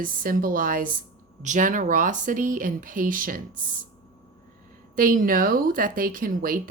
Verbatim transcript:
symbolize generosity and patience. They know that they can wait